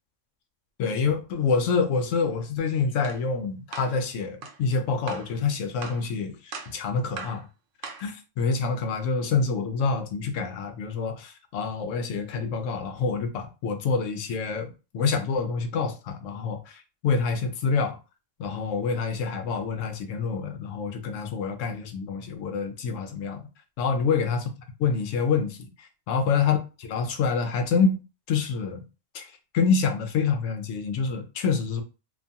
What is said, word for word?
对，因为我是我是我是最近在用它在写一些报告，我觉得它写出来的东西强的可怕，有些强的可怕，就是甚至我都不知道怎么去改它。比如说啊、我要写个开题报告，然后我就把我做的一些我想做的东西告诉他，然后喂他一些资料，然后喂他一些海报，问他几篇论文，然后我就跟他说我要干一些什么东西，我的计划怎么样。然后你喂给他之后，问你一些问题，然后回来他解答出来的还真就是跟你想的非常非常接近，就是确实是